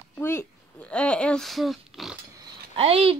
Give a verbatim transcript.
we uh, I